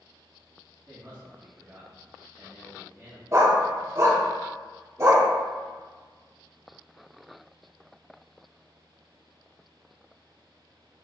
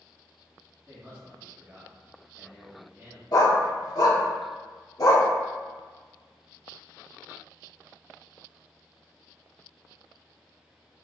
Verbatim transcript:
They must not be forgotten, and they will be damned.